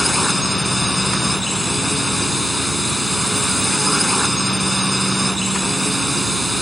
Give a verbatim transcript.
(no speech)